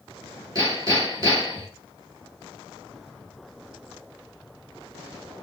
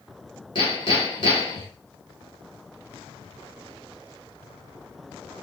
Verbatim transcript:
(no speech)